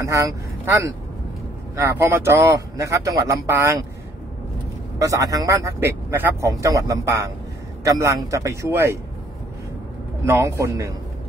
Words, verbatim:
ทางท่านพมจ.นะครับจังหวัดลำปางประสานทางบ้านพักเด็กนะครับของจังหวัดลำปางกำลังจะไปช่วยน้องคนหนึ่ง